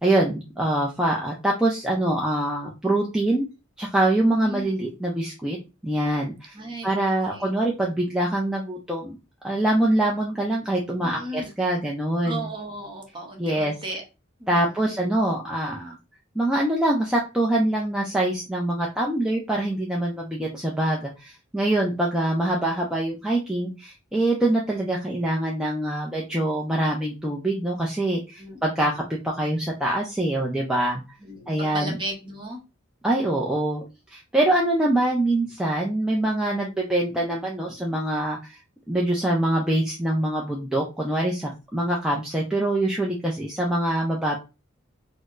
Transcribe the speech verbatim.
Ayun, ah, fa ah, tapos ano, ah, protein, tsaka yung mga Hmm. maliliit na biscuit, 'yan. Ay, Para okey. kunwari 'pag bigla kang nagutom, ah, lamon-lamon ka lang kahit Mm. umaakyat ka, gano'n. Oo, Yes. paunti-unti. Tapos Mm. ano, ah, mga ano lang, saktuhan lang na size ng mga tumbler para hindi naman mabigat sa bag. Ngayon 'pag, ah, mahaba-haba yung hiking, eh, dun na talaga kailangan ng, ah, medyo maraming tubig 'no, kasi Mm. magkakape pa kayo sa taas, eh, oh, 'di ba? Hmm, Ayan. papalamig 'no? Ay, oo. Pero ano naman, minsan may mga nagbebenta naman 'no, sa mga medyo sa mga base ng mga bundok, kunwari sa mga campsite. Pero usually kasi sa mga mabab